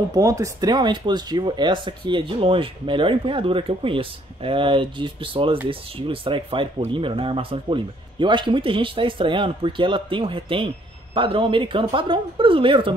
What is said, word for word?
Um ponto extremamente positivo, essa aqui é de longe a melhor empunhadura que eu conheço, é de pistolas desse estilo, Strike Fighter polímero, né, armação de polímero. E eu acho que muita gente está estranhando porque ela tem o retém padrão americano, padrão brasileiro também.